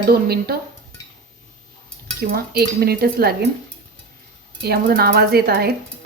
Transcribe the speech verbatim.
दोन मिनटं किंवा एक मिनिटच लागेल. यामधून आवाज येत आहेत.